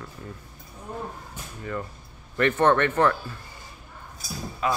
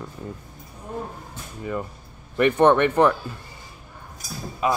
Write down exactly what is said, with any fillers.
Yo. Wait for it, wait for it. Ah.